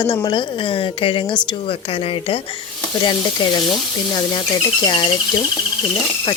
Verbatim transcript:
നമ്മൾ കിഴങ്ങ് സ്റ്റൂ വെക്കാനായിട്ട് രണ്ട് കിഴങ്ങും പിന്നെ അതിനകത്തായിട്ട് ക്യാരറ്റും പിന്നെ